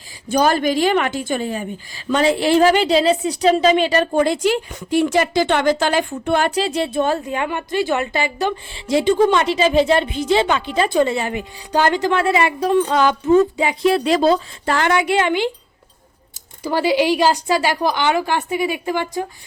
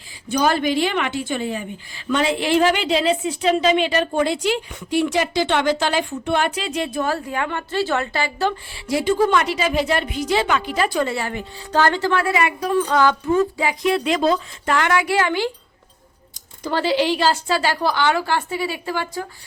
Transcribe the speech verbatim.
জল বেরিয়ে মাটি চলে যাবে। মানে এইভাবেই ড্রেনেজ সিস্টেমটা আমি এটার করেছি। তিন চারটে টবের তলায় ফুটো আছে, যে জল দেওয়া মাত্রই জলটা একদম যেটুকু মাটিটা ভেজার ভিজে বাকিটা চলে যাবে। তো আমি তোমাদের একদম প্রুফ দেখিয়ে দেব। তার আগে আমি তোমাদের এই গাছটা দেখো, আরও কাছ থেকে দেখতে পাচ্ছ,